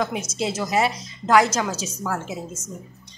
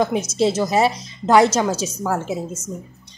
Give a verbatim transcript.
मिर्च के जो है ढाई चम्मच इस्तेमाल करेंगे इसमें।